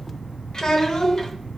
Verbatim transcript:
Hello.